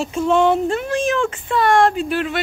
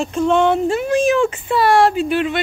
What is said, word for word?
Aklandı mı yoksa? Bir dur bakayım.